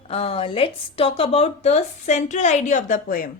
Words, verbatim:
Uh, let's talk about the central idea of the poem.